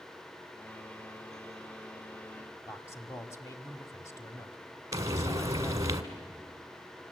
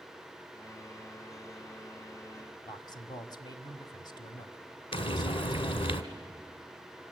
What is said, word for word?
Facts and balls made no difference to America.